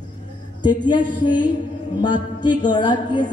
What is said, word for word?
তেতিয়া সেই মাতৃগৰাকীয়ে